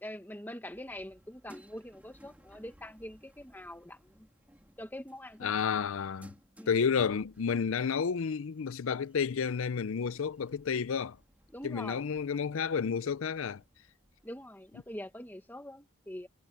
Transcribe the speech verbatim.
mình bên cạnh cái này mình cũng cần mua thêm một gói sốt nữa để tăng thêm cái cái màu đậm cho cái món ăn của mình. À, tôi hiểu rồi, mình đang nấu spaghetti cho nên mình mua sốt spaghetti phải không? Đúng Chứ mình rồi, nấu cái món khác mình mua sốt khác à? đúng rồi, nó bây giờ có nhiều sốt lắm thì